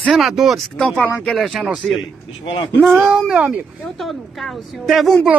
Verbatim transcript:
senadores que estão falando que ele é genocida. Deixa eu falar uma coisa. Não, meu amigo. Eu tô no carro, senhor. Teve um bloqueio.